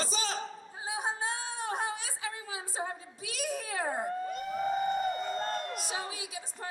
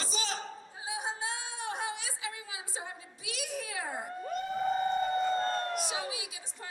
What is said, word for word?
What's up? Hello, hello. How is everyone? So happy to be here. Shall we get this party?